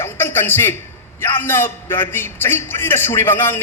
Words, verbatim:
tangtang kansi yamna di chahi kun da suri bangang